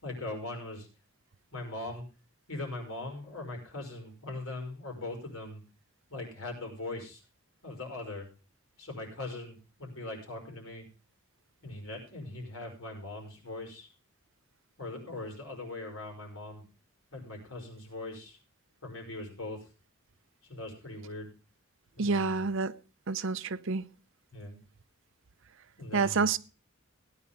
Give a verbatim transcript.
Like uh, one was my mom, either my mom or my cousin, one of them or both of them, like had the voice of the other. So my cousin would be like talking to me, and he'd and he'd have my mom's voice, or the, or is the other way around? My mom had my cousin's voice, or maybe it was both. So that was pretty weird. Yeah, that that sounds trippy. Yeah. And Yeah, it then, sounds